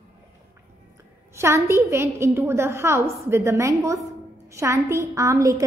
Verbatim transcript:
Shanti went into the house with the mangoes. शांति आम लेकर